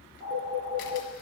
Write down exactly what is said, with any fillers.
(no speech)